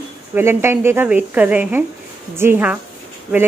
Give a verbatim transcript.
Valentine day का wait कर रहे हैं। जी हाँ,